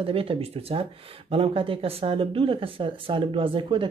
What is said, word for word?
دەبێتە بیست و چوار بەڵام کاتێک کە سالب دوو لە سالب دوازدە کۆ